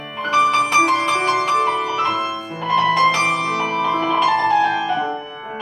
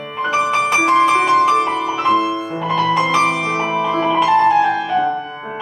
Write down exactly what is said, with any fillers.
(no speech)